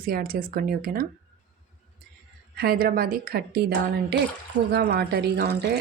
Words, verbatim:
Add చేసుకోండి, ఓకేనా. హైదరాబాదీ ఖట్టీ దాల్ అంటే ఎక్కువగా వాటరీగా ఉంటే